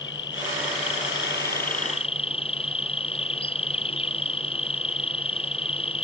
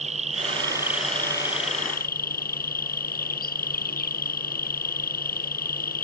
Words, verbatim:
(no speech)